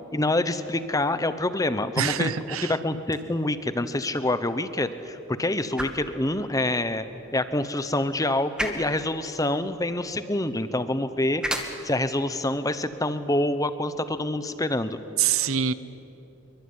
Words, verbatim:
E na hora de explicar é o problema. Vamos ver o que vai acontecer com o Wicked. Eu não sei se chegou a ver o Wicked, porque é isso. O Wicked um é, é a construção de algo e a resolução vem no segundo. Então vamos ver se a resolução vai ser tão boa quanto está todo mundo esperando. Sim.